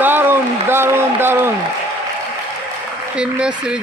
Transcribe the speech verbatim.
দারুণ দারুণ দারুণ তিন ম্যাচ সিরিজ